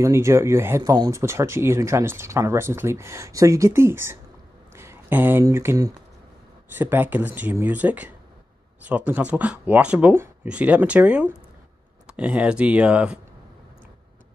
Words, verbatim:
You don't need your, your headphones, which hurt your ears when you're trying to, trying to rest and sleep. So you get these. And you can sit back and listen to your music. Soft and comfortable. Washable. You see that material? It has the uh,